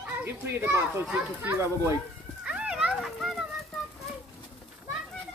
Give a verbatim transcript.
Gib Friede mal, so sie zu viel, aber ruhig.